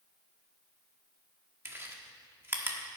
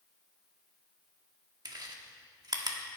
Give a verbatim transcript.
(no speech)